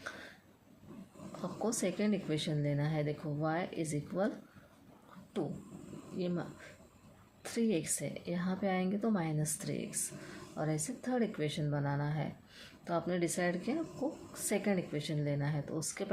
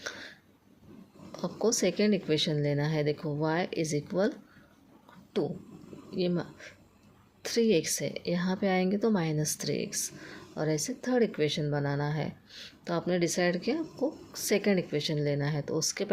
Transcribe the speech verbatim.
आपको second equation लेना है। देखो y इज इक्वल टू, ये थ्री एक्स है, यहाँ पे आएंगे तो माइनस थ्री एक्स, और ऐसे थर्ड इक्वेशन बनाना है। तो आपने डिसाइड किया आपको सेकेंड इक्वेशन लेना है, तो उसके